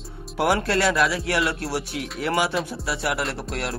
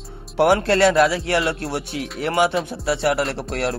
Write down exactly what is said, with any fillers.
పవన్ కళ్యాణ్ రాజకీయాల్లోకి వచ్చి ఏమాత్రం సత్తా చాటలేకపోయాడు.